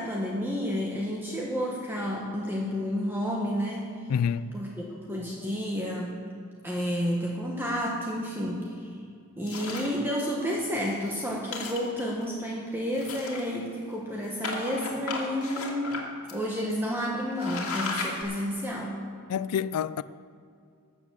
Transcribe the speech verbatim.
pandemia, a gente chegou a ficar um tempo em home, né, Uhum. porque não podia, eh, ter contato, enfim. E deu super certo, só que voltamos para a empresa e aí ficou por essa mesma e não hoje eles não abrem mão, tem que ser presencial. É porque a a